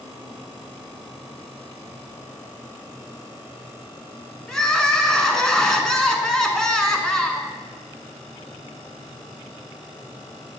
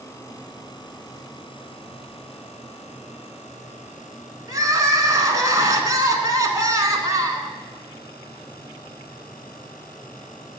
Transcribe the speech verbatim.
(no speech)